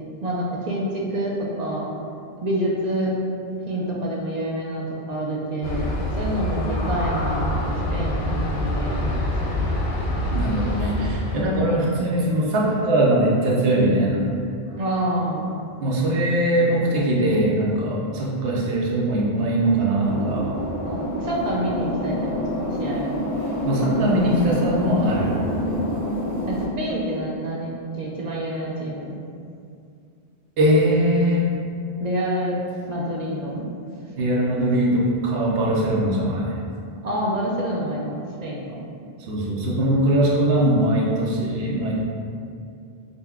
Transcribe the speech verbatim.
まあなんか建築とか美術品とかでも有名なとこあるけど、そういうのも見たいなってなるほどね。いや、なんか俺は普通にそのサッカーがめっちゃ強いみたいな、あもうそれ目的でなんかサッカーしてる人もいっぱいいるのかなとか、あ、サッカー見に行きたいってこと試合。まあ、サッカー見に来たさもある。えスペインって何、何チーム一番有名なチーム？えレアル・マドリード。ー、レアル・マドリードかバルセロナじゃない。ああ、バルセロナがスペインか。そうそう、そこのクラシコがもう毎年、毎